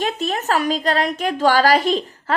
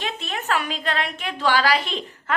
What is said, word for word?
ये तीन समीकरण के द्वारा ही